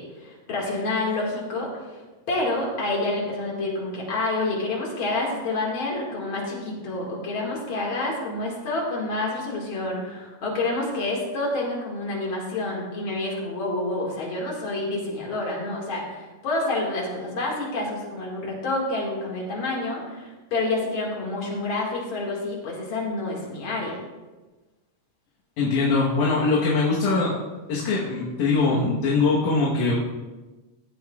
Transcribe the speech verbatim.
racional, lógico, pero a ella le empezaron a pedir como que, ay, oye, queremos que hagas este banner como más chiquito, o queremos que hagas como esto con más resolución, o queremos que esto tenga como una animación. Y mi amiga es como, wow, wow, wow, o sea, yo no soy diseñadora, ¿no? O sea, puedo hacer algunas cosas básicas, o como algún retoque, algún cambio de tamaño, pero ya si quiero como motion graphics o algo así, pues esa no es mi área. Entiendo. Bueno, lo que me gusta es que, te digo, tengo como que